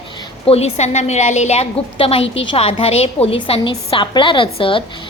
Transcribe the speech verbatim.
पोलिसांना मिळालेल्या गुप्त माहितीच्या आधारे पोलिसांनी सापळा रचत